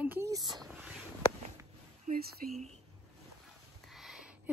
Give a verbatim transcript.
Monkeys. Where's Feeny?